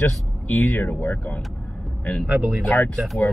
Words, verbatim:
just easier to work on. And I believe parts that, were